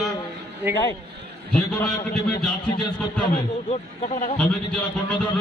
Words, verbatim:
যে কোনো একটা টিমে জার্সি চেঞ্জ করতে হবে। কমিটি যারা কর্ণধার